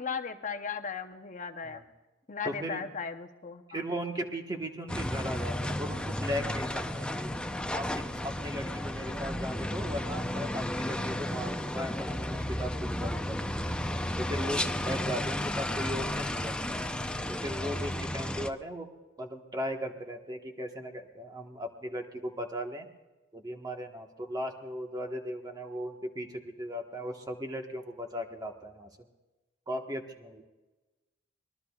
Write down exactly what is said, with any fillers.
खिला देता है, याद आया मुझे, याद आया, हाँ, खिला तो देता फिर है शायद उसको। फिर हाँ। वो उनके पीछे पीछे उनके घर आ गया और ब्लैक अपनी लड़की को मेरे साथ जाने दो वरना अपनी लड़की को मारूंगा, उसके पास कोई बात करूँगा। तो फिर वो जाते उनके पास कोई और नहीं मिला। तो फिर वो जो सिकंदर वाले हैं वो मतलब ट्राई करते रहते हैं कि कैसे ना कैसे हम अपनी लड़की को बचा लें और ये मारे ना। तो लास्ट में वो जो अजय देवगन है वो उनके पीछे पीछे जाता है और सभी लड़कियों को बचा के लाता है यहाँ से। काफी अच्छी मूवी।